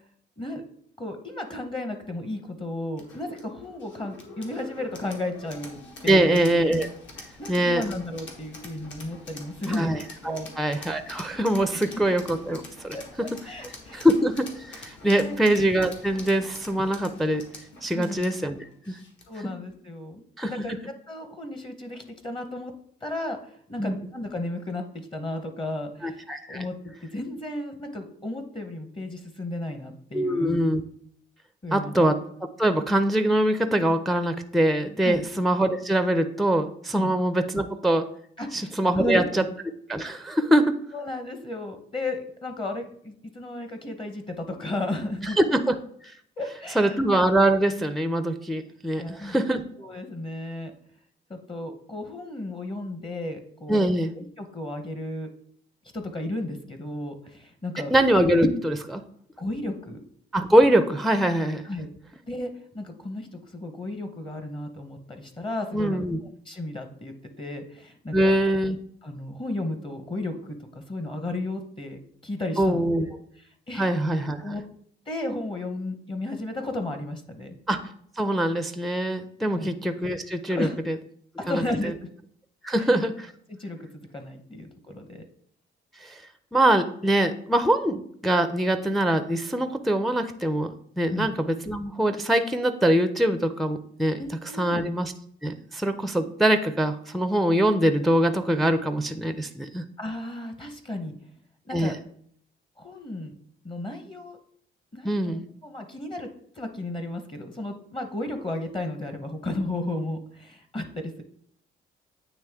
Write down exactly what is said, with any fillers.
なこう今考えなくてもいいことを、なぜか本をかん読み始めると考えちゃうってええいう、ええええ。なんで今なね。んだろうっていう風に思ったりもするんはい、ですが、はいはいはい。もうすっごいよくわかります、それ。で、ページが全然進まなかったりしがちですよね。そうなんですよ。なんかやっと本に集中できてきたなと思ったら、なんかうん。なんだか眠くなってきたなとかはいはいはい。思ってきて、全然なんか思ったよりもページ進んでないなっていううんうん。風にあとは、例えば漢字の読み方が分からなくて、で、はい。スマホで調べると、そのはい。まま別のことをあ、しスマホでやっちゃったりとか。そうなんですよ。で、なんかあれ、いいつの間にか携帯いじってたとか。それ多分あるあるですよね、今時、ね。いや、ほんとにそうですね。ちょっとこう本を読んで、ええこう語彙ええ。力を上げる人とかいるんですけど、なんえ、か何をあげる人ですか？語彙力あ、語彙力、はいはいはいはい。はい。で、なんかこの人すごい語彙力があるなと思ったりしたら、すごいなんかうんうん。本趣味だって言ってて、なんへかえ。あの本読むと語彙力とかそういうの上がるよって聞いたりしたので、おおおお。えっはいはいはいと思っはい。て本を読ん読み始めたこともありましたね。あ、そうなんですね。でもはい。結局集中力で続あ、かなくて。そうなんです。集中力続かないっていうところで。まあ、ね、ま、本が苦手ならいっそのこと読まなくても、ね、はい。なんか別の方法で最近だったら YouTube とかもね、うん、たくさんありますしね。それこそ誰かがその本を読んでる動画とかがあるかもしれないですね。うん。ああ、確かに。なんか、ええ。本の内容内容うん。も、ま、気になるっては気になりますけど、その、ま、語彙力を上げたいのであれば、他の方法もあったりす